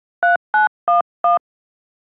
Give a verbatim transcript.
(no speech)